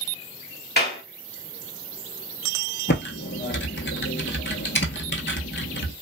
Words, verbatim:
(no speech)